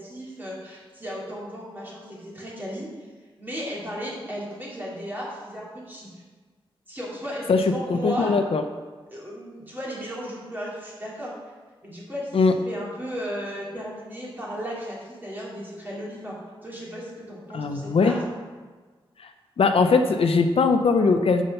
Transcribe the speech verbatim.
heu, s'il y a autant de ventes machin, c'est que c'est très quali. Mais elle parlait elle trouvait que la DA faisait un peu cheap. Ce qui en soi Ça, je suis effectivement complètement moi, d'accord. hem, tu vois les mélanges de couleurs et tout, je suis d'accord. Mais du coup elle s'est Mmh. fait un peu, heu, terminer par la créatrice d'ailleurs des secrets de Lollipop. Toi je sais pas ce que tu en penses Ah de cette ouais? phrase? Bah, en fait, j'ai pas encore eu l'occasion